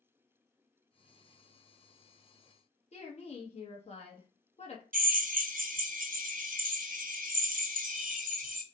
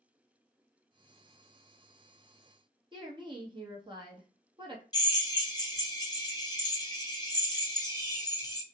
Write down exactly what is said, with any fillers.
"Dear me," he replied, "what a